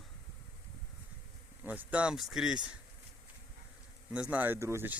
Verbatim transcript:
Ось там скрізь. Не знаю, друзі, чи